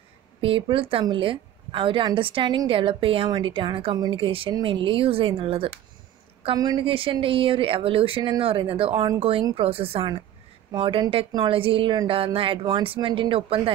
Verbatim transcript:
People തമ്മിൽ ആ ഒരു അണ്ടർസ്റ്റാൻഡിങ് ഡെവലപ്പ് ചെയ്യാൻ വേണ്ടിയിട്ടാണ് കമ്മ്യൂണിക്കേഷൻ മെയിൻലി യൂസ് ചെയ്യുന്നുള്ളത്. കമ്മ്യൂണിക്കേഷൻ്റെ ഈ ഒരു എവല്യൂഷൻ എന്ന് പറയുന്നത് ഓൺ ഗോയിങ് പ്രോസസ്സാണ്. മോഡേൺ ടെക്നോളജിയിൽ ഉണ്ടാകുന്ന അഡ്വാൻസ്മെൻറ്റിൻ്റെ ഒപ്പം തന്നെ